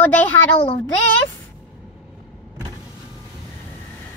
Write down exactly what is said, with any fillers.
They had all of this.